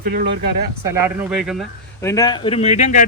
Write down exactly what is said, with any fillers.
ിലുള്ളവർക്കറിയാം സലാഡിന് ഉപയോഗിക്കുന്നത് അതിൻ്റെ ഒരു മീഡിയം